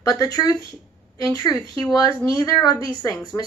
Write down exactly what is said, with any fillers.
But the truth, in truth, he was neither of these things.